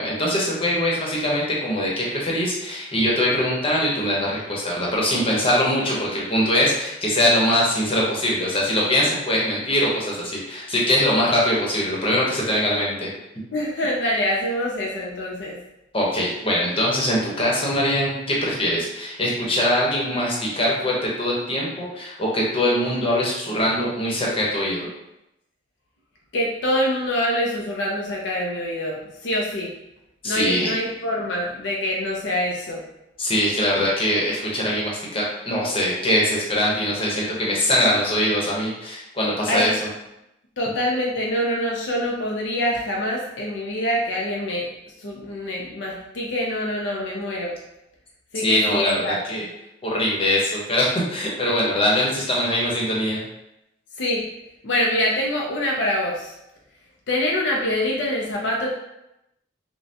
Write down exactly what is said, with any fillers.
Entonces el juego es básicamente como de qué preferís y yo te voy preguntando y tú me das la respuesta, ¿verdad? Pero sin pensarlo mucho porque el punto es que sea lo más sincero posible. O sea, si lo piensas puedes mentir o cosas así. Así que es lo más rápido posible, lo primero que se te venga a la mente. Dale, hacemos eso entonces. Ok, bueno, entonces en tu caso, Marian, ¿qué prefieres? ¿Escuchar a alguien masticar fuerte todo el tiempo o que todo el mundo hable susurrando muy cerca de tu oído? Que todo el mundo hable susurrando cerca de mi oído, sí o sí. No hay, no Sí, hay forma de que no sea eso. sí, es que la verdad que escuchar a alguien masticar, no sé, qué desesperante y no sé, siento que me sangran los oídos a mí cuando pasa Ay, eso. totalmente, no, no, no, yo no podría jamás en mi vida que alguien me, su- me mastique, no, no, no, me muero. Así que Sí, no, la sí, verdad esa. que horrible eso, pero, pero bueno, ¿verdad? No necesitamos la misma sintonía. Sí, bueno, mira, tengo una para vos. Tener una piedrita en el zapato